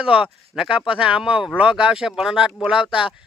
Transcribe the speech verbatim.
તો નકા પછી આમાં વ્લોગ આવશે બણનાટ બોલાવતા